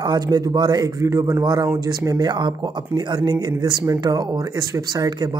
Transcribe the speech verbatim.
आज मैं दोबारा एक वीडियो बनवा रहा हूं जिसमें मैं आपको अपनी अर्निंग, इन्वेस्टमेंट और इस वेबसाइट के